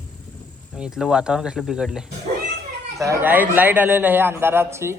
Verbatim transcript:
इथलं वातावरण कसलं बिघडले. तर गाईड लाईट आलेलं आहे अंधाराची.